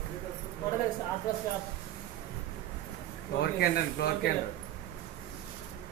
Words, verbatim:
Floor candle, floor candle.